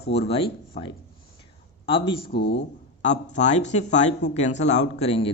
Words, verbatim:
Four by five. अब इसको आप फाइव से फाइव को कैंसल आउट करेंगे